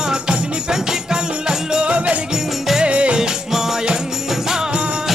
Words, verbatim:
కసిని పెంచి కళ్ళల్లో వెలిగిందే మాయన్న